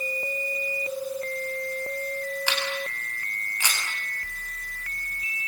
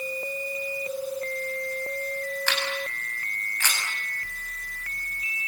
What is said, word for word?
(no speech)